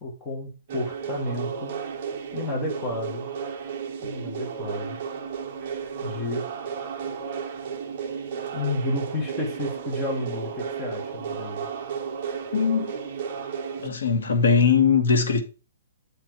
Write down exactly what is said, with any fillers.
o comportamento inadequado, inadequado de um grupo específico de alunos. O que você acha? Assim, tá bem descrito.